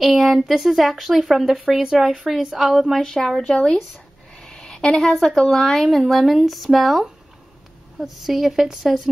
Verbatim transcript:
And this is actually from the freezer. I freeze all of my shower jellies. And it has like a lime and lemon smell. Let's see if it says